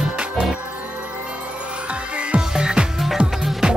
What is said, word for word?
(no speech)